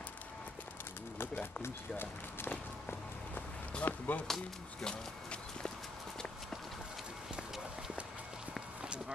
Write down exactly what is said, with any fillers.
Ooh, look at that blue sky. Nothing but blue sky.